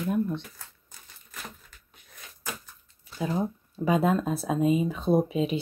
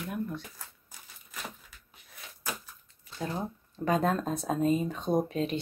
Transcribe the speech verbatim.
Второе. Badan az anayin хлопья